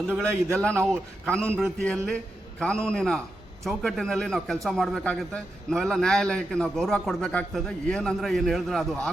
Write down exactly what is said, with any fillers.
ಬಂಧುಗಳೇ, ಇದೆಲ್ಲ ನಾವು ಕಾನೂನು ರೀತಿಯಲ್ಲಿ ಕಾನೂನಿನ ಚೌಕಟ್ಟಿನಲ್ಲಿ ನಾವು ಕೆಲಸ ಮಾಡಬೇಕಾಗುತ್ತೆ. ನಾವೆಲ್ಲ ನ್ಯಾಯಾಲಯಕ್ಕೆ ನಾವು ಗೌರವ ಕೊಡಬೇಕಾಗ್ತದೆ. ಏನಂದರೆ ಏನು ಹೇಳಿದ್ರೆ ಅದು